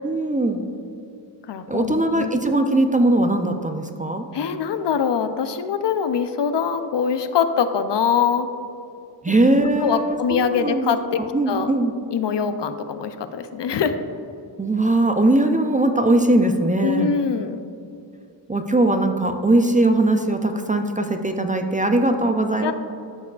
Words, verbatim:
うーん。から大人が一番気に入ったものは何だったんですか？え、なんだろう、私もでも味噌団子美味しかったかな。へあとはえ、お土産でそうなん買ってきうんうたん。芋羊羹とかも美味しかったですね。うわ、お土産もまた美味しいんですうね。ーん。わ、今日はなんか美味しいお話をたくさん聞かせていただいてありがとうございや